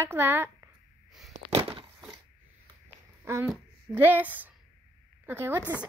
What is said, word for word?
like that. Um, this. Okay, what's this?